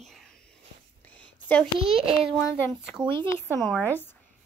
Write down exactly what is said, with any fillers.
So he is one of them squeezy s'mores.